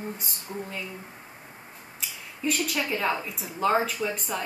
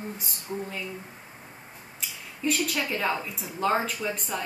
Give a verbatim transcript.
schooling. You should check it out. It's a large website.